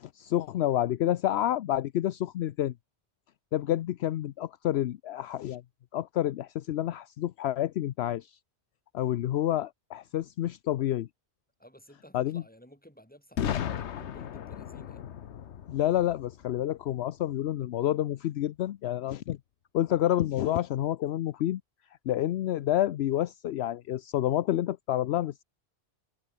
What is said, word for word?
سخنة وبعد كده ساقعة بعد كده سخن تاني. ده بجد كان من اكتر ال... يعني من اكتر الاحساس اللي انا حسيته في حياتي من انتعاش، او اللي هو احساس مش طبيعي. اه بس انت بعدين هتطلع يعني ممكن بعدها بساعتين تلاقي رجلك بنت ابن لذينه. لا لا لا، بس خلي بالك هم اصلا بيقولوا ان الموضوع ده مفيد جدا. يعني انا اصلا قلت اجرب الموضوع عشان هو كمان مفيد، لان ده بيوسع يعني الصدمات اللي انت بتتعرض لها.